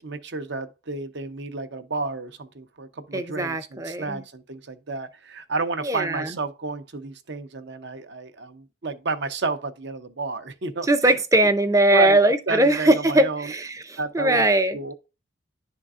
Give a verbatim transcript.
make sure that they they meet, like, at a bar or something for a couple of drinks and Exactly. snacks and things like that. I don't wanna find Yeah. myself going to these things and then I I, um, like, by myself at the end of the bar, you know? Just, like, standing Right, there, like, sort of standing there on my own. That that wouldn't be Right. cool.